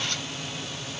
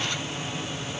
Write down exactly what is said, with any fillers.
(no speech)